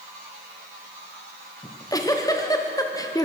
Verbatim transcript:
(no speech)